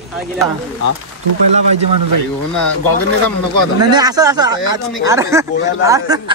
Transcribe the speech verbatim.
तू पहिला पाहिजे माणूस आहे. गॉगल नाही नको आता. नाही असं असं